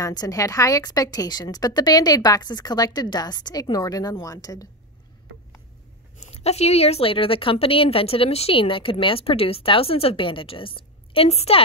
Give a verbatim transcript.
Johnson had high expectations, but the Band-Aid boxes collected dust, ignored and unwanted. A few years later, the company invented a machine that could mass-produce thousands of bandages. Instead,